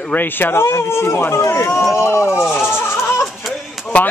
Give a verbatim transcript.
Ray, shout out M V C one. Oh.